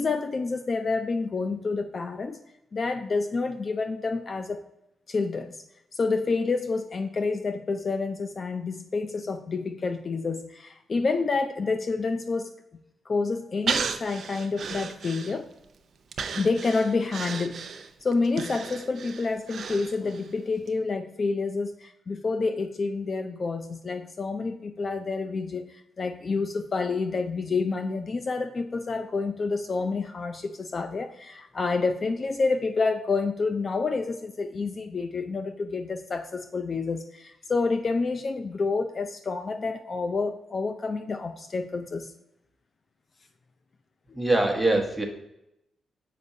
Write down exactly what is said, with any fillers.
These are the things as they were been going through the parents that does not given them as a children's. So the failures was encouraged that perseverances and dispatches of difficulties as even that the children's was causes any ki- kind of that failure, they cannot be handled. So many successful people has been faced the repetitive like failures is before they achieving their goals. It's like so many people are there, Vijay, like Yusuf Ali, that Vijay Manya. These are the peoples are going through the so many hardships as are there. I definitely say the people are going through nowadays is it's an easy way to, in order to get the successful basis. So determination growth is stronger than over overcoming the obstacles. Is. Yeah, yes, yes.